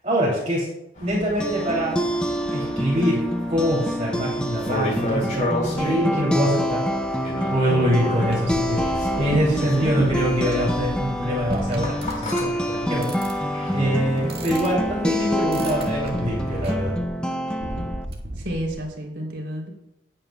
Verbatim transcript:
Ahora, es que es netamente para escribir cosas, páginas, páginas, Charles sí, que puedo aceptar. Puedo vivir con eso. En ese sentido no creo que vaya a ser un problema de base ahora. Eh, pero igual, no tiene que preguntar a la verdad. Sí, eso sí, te entiendo.